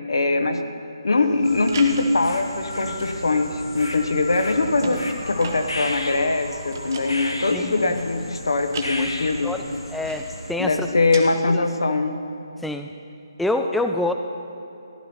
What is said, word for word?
É, mas não, não se separa essas construções muito antigas. É a mesma coisa que acontece lá na Grécia, também, em todos os lugares históricos e motivos. É, tem essa... Deve ser uma sensação. Sim. Eu, eu gosto